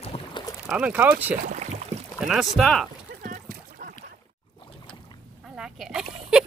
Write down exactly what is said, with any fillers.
I'm gonna coach you, and I stopped. I like it.